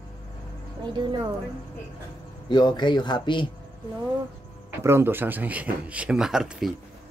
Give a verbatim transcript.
I don't know. You okay? You happy? No. Pronto Sansan się, się martwi.